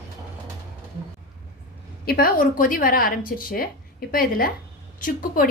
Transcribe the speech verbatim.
இப்போ ஒரு கொதி வர ஆரம்பிச்சிருச்சு. இப்போ இதில் சுக்கு பொடி